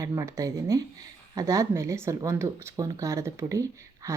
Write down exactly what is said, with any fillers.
Add ಮಾಡ್ತಾಯಿದ್ದೀನಿ. ಅದಾದಮೇಲೆ ಸ್ವಲ್ಪ ಒಂದು ಸ್ಪೂನ್ ಖಾರದ ಪುಡಿ